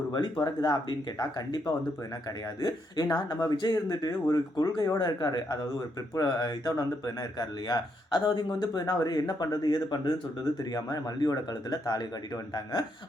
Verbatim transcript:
ஒரு வழி பிறக்குதா அப்படின்னு கேட்டால் கண்டிப்பாக வந்து பார்த்தீங்கன்னா கிடையாது. ஏன்னா நம்ம விஜய் இருந்துட்டு ஒரு கொள்கையோடு இருக்காரு, அதாவது ஒரு ப்ரிப்ப இதோட வந்து பார்த்தீங்கன்னா இருக்கார் இல்லையா. அதாவது இங்கே வந்து பார்த்தீங்கன்னா அவர் என்ன பண்ணுறது ஏது பண்ணுறதுன்னு சொல்கிறது தெரியாமல் மல்லியோட கழுத்தில் தாலி கட்டிட்டு வந்துட்டாங்க.